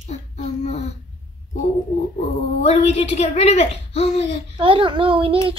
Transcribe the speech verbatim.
Um, uh, what do we do to get rid of it? Oh my god. I don't know. We need to